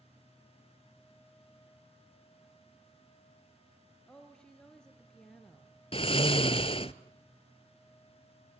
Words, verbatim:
Oh, she's always at the piano.